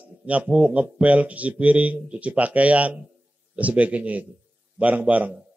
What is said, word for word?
nyapu, ngepel, cuci piring, cuci pakaian, dan sebagainya itu. Bareng-bareng.